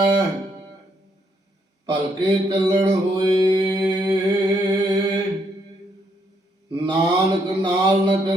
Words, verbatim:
ਭਲਕੇ ਚੱਲਣ ਹੋਏ, ਨਾਨਕ ਨਾਲ ਨ